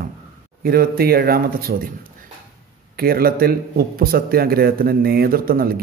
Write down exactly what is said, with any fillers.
ഇരുപത്തി ഏഴാമത്തെ ചോദ്യം. കേരളത്തിൽ ഉപ്പു സത്യാഗ്രഹത്തിന് നേതൃത്വം നൽകി